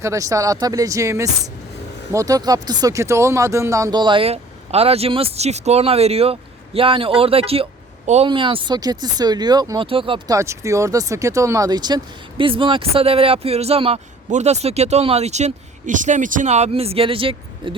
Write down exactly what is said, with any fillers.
Arkadaşlar atabileceğimiz motor kaputı soketi olmadığından dolayı aracımız çift korna veriyor. Yani oradaki olmayan soketi söylüyor. Motor kaputu açık diyor. Orada soket olmadığı için. Biz buna kısa devre yapıyoruz ama burada soket olmadığı için işlem için abimiz gelecek.